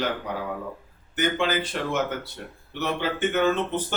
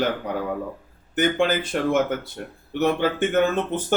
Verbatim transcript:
મારા વાલાઓ, તે પણ એક શરૂઆત જ છે. તો તમે પ્રકટીકરણનું પુસ્તક